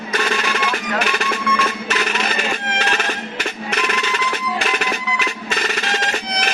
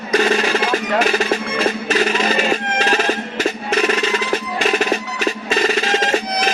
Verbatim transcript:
(no speech)